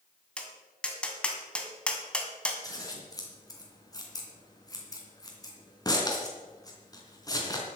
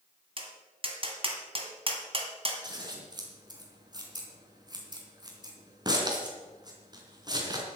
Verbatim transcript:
(no speech)